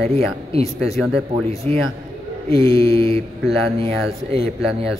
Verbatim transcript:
Inspección de policía y planeas, eh, planeación